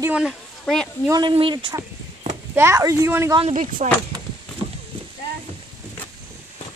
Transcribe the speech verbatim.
Do you want to rant? You wanted me to try that, or do you want to go on the big slide?